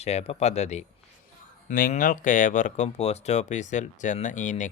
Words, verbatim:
നിക്ഷേപ പദ്ധതി. നിങ്ങൾക്കേവർക്കും പോസ്റ്റ് ഓഫീസിൽ ചെന്ന് ഈ